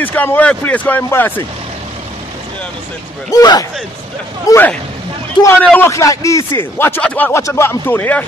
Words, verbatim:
This car my workplace got embarrassing. Boy! Boy! Two hundred work like this here. Watch what watch what happen, Tony, yeah?